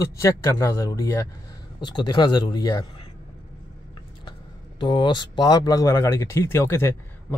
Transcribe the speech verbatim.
उसको चेक करना ज़रूरी है, उसको देखना ज़रूरी है। तो स्पार्क प्लग वगैरह गाड़ी के ठीक थे, ओके थे।